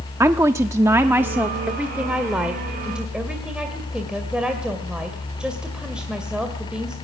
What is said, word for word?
I'm going to deny myself everything I like and do everything I can think of that I don't like just to punish myself for being